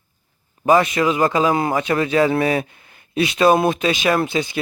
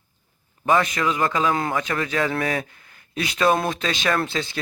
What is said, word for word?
Başlıyoruz bakalım, açabileceğiz mi? İşte o muhteşem ses geliyor.